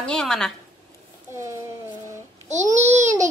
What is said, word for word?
Yang mana? Hmm, ini